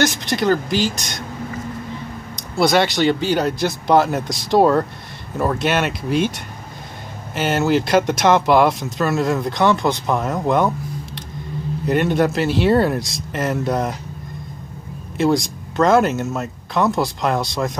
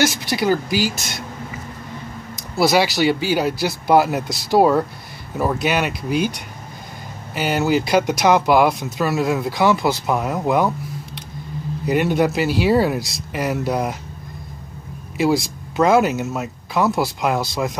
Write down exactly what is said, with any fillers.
This particular beet was actually a beet I just bought at the store, an organic beet, and we had cut the top off and thrown it into the compost pile. Well, it ended up in here, and it's and uh, it was sprouting in my compost pile, so I thought,